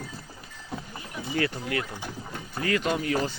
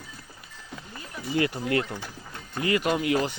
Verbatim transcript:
Літом, літом. Літом і осінь.